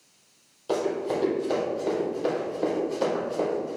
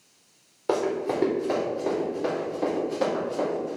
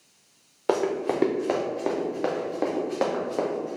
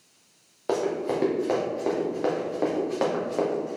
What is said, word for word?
(no speech)